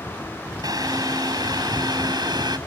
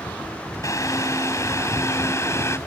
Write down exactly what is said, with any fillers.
(no speech)